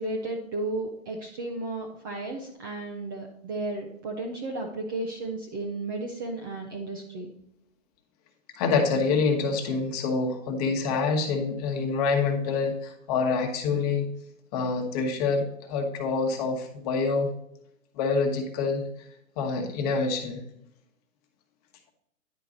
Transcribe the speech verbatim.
related to extremophiles and uh, their potential applications in medicine and industry. Ah, that's a really interesting. So these ash in uh, environmental are actually uh, treasure uh, troves of bio biological uh, innovation.